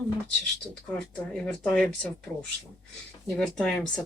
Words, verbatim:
Бачиш, тут карта. І вертаємося в прошле. І вертаємося